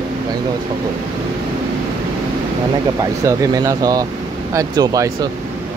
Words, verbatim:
反正跟我超过。那那个白色，偏偏那时候爱走白色。